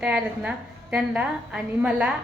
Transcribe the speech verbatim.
त्या आल्यात ना त्यांना आणि मला